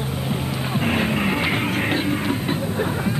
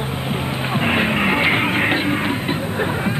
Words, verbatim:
(no speech)